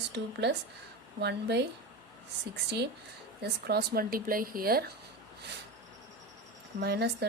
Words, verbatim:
two plus one by sixteen. Just cross multiply here. Minus thirty